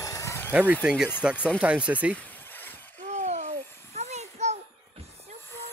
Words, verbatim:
Everything gets stuck sometimes, Sissy.